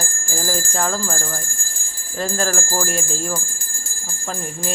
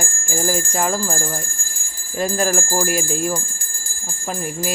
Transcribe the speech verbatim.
எதில் வச்சாலும் வருவாய். எழுந்தருளக்கூடிய தெய்வம் அப்பன் விக்னேஸ்வரன்.